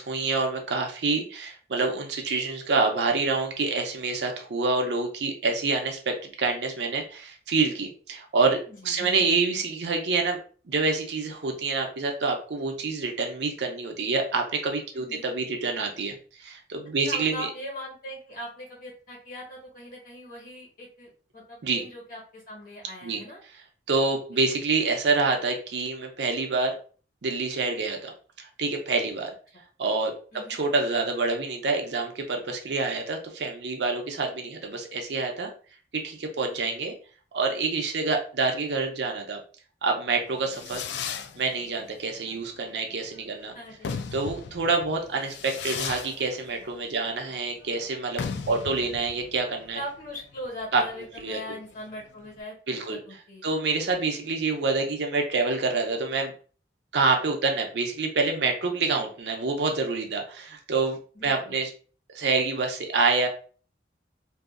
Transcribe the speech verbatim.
हुई हैं और मैं काफ़ी मतलब उन सिचुएशंस का आभारी रहा हूँ कि ऐसे मेरे साथ हुआ और लोगों की ऐसी अनएक्सपेक्टेड काइंडनेस मैंने फ़ील की। और उससे जी। मैंने ये भी सीखा कि है ना, जब ऐसी चीज़ें होती हैं ना आपके साथ, तो आपको वो चीज़ रिटर्न भी करनी होती है, या आपने कभी की होती है तभी रिटर्न आती है। तो अच्छा, बेसिकली मतलब मैं आप ये मानते हैं कि आपने कभी अच्छा किया था तो कहीं न कहीं वही एक मतलब जी, चेंज होके आपके सामने आया जी। है ना? तो ओके। बेसिकली ऐसा रहा था कि मैं पहली बार दिल्ली शहर गया था, ठीक है? पहली बार। अच्छा। और हुँ, तब हुँ। छोटा था, ज़्यादा बड़ा भी नहीं था, एग्ज़ाम के पर्पज़ के लिए आया था, तो फैमिली वालों के साथ भी नहीं आया था, बस ऐसे ही आया था कि ठीक है पहुँच जाएँगे, और एक रिश्तेदार के घर जाना था। अब मेट्रो का सफ़र मैं नहीं जानता कैसे यूज़ करना है, कैसे नहीं करना। अरे! तो वो थोड़ा बहुत अनएक्सपेक्टेड रहा कि कैसे मेट्रो में जाना है, कैसे मतलब ऑटो लेना है या क्या करना है, काफ़ी मुश्किल हो जाता है जब काफ़ी एकदम मुश्किल हो नया जाती है। इंसान मेट्रो में जाए तो बिल्कुल। दिक्कत होती है। तो मेरे साथ बेसिकली ये हुआ था कि जब मैं ट्रैवल कर रहा था, तो मैं कहाँ पे उतरना है, बेसिकली पहले मेट्रो के लिए कहाँ उतरना है, वो बहुत ज़रूरी था। तो मैं बिल्कुल। अपने शहर की बस से आया,